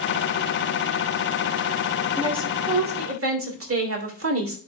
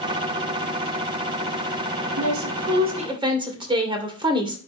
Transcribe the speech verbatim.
And I suppose the events of today have a funny